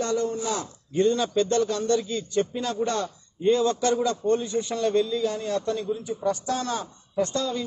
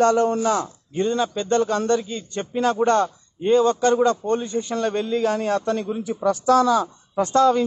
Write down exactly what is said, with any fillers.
జిల్లాలో ఉన్న గిరిజన పెద్దలకు అందరికీ చెప్పినా కూడా ఏ ఒక్కరు కూడా పోలీస్ స్టేషన్లో వెళ్ళి కానీ అతని గురించి ప్రస్తావన ప్రస్తావించి